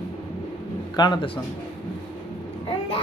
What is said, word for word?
ಕಾಣತ್ತೆ ಸರ್